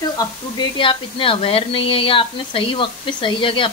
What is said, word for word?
तो up to date या आप इतने अवेयर नहीं है या आपने सही वक्त पे सही जगह